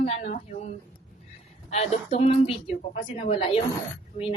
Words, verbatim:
ano yung uh, dugtong ng video ko kasi nawala yung may